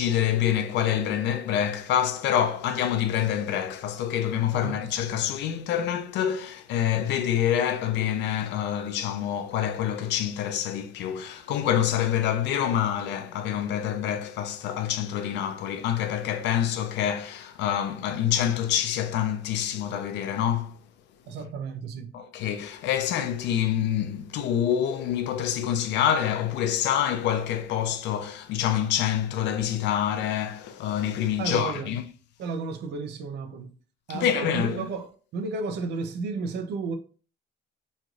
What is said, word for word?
decidere bene qual è il bread and breakfast, però andiamo di bread and breakfast, ok? Dobbiamo fare una ricerca su internet, eh, vedere bene eh, diciamo qual è quello che ci interessa di più. Comunque non sarebbe davvero male avere un bread and breakfast al centro di Napoli, anche perché penso che eh, in centro ci sia tantissimo da vedere, no? Esattamente, sì. Ok, e senti, mh, tu mi potresti consigliare, oppure sai qualche posto, diciamo, in centro da visitare eh, nei primi Allora, giorni? io la conosco benissimo Napoli. Ah, Bene, bene. l'unica co- l'unica cosa che dovresti dirmi se tu